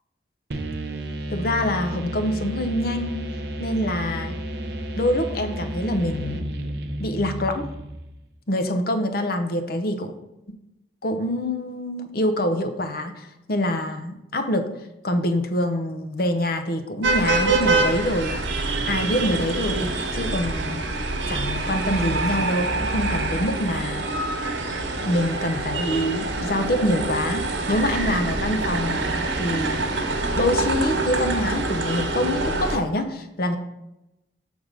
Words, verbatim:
Thực ra là Hồng Kông sống hơi nhanh, nên là đôi lúc em cảm thấy là mình bị lạc lõng. Người Hồng Kông người ta làm việc cái gì cũng cũng yêu cầu hiệu quả, nên là áp lực. Còn bình thường về nhà thì cũng nhà biết người đấy rồi, ai biết người đấy rồi, chứ còn chẳng quan tâm gì với nhau đâu, cũng không cảm đến mức là mình cần phải giao tiếp nhiều quá. Nếu mà anh làm ở văn phòng thì đôi khi cái văn hóa của người Hồng Kông cũng có thể nhá, là